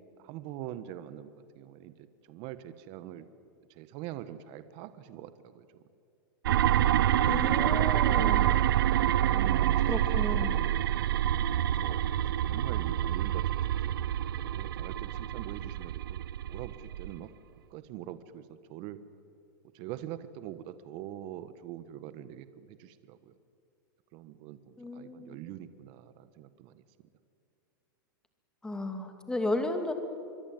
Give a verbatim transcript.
한 분 제가 만난 분 같은 경우에는 인제 정말 제 취향을 제 성향을 좀 잘 파악하신 것 같더라고요 좀. 음. 그렇군요. 그래서 정말 이 당근같이 진짜 뭐 잘할 땐 칭찬도 해 주시면 좋고 몰아붙일 때는 막 끝까지 몰아붙이고 해서 저를 뭐 제가 생각했던 것보다 더 좋은 결과를 내게끔 해 주시더라고요. 그런 분 보면서 '아 이건 음. 연륜이 있구나.'라는 생각도 많이 했습니다. 아 진짜 연륜도